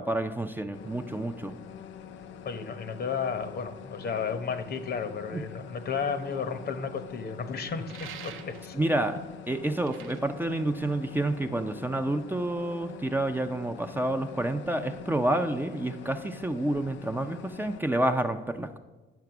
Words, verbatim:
para que funcione. Mucho, mucho. Oye, no, y no te da, bueno, o sea, es un maniquí, claro, pero no, no te da miedo romper una costilla de una persona. Mira, eso es parte de la inducción. Nos dijeron que cuando son adultos, tirados ya como pasados los cuarenta, es probable y es casi seguro, mientras más viejos sean, que le vas a romper las cosas.